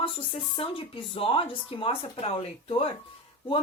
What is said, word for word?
uma sucessão de episódios que mostra para o leitor